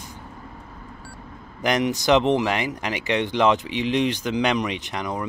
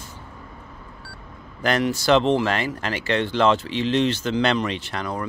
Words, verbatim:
then sub all main, and it goes large, but you lose the memory channel.